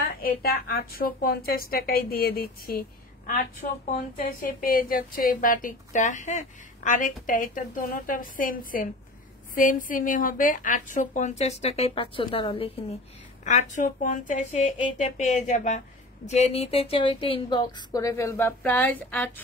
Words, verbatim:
এটা আটশো পঞ্চাশ টাকায় দিয়ে দিচ্ছি, আটশো পঞ্চাশে পেয়ে যাচ্ছে এই বাটিকটা। হ্যাঁ, আরেকটা, এটা দোনোটা সেম সেম সেম সেমে হবে, আটশো পঞ্চাশ টাকায় পাঁচশো দ্বারা লিখিনি, আটশো পঞ্চাশে এইটা পেয়ে যাবা। যে নিতে চাও এটা ইনবক্স করে ফেলবা, প্রাইস আটশো।